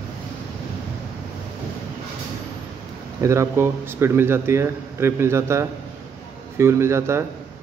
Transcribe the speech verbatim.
इधर आपको स्पीड मिल जाती है, ट्रिप मिल जाता है, फ्यूल मिल जाता है।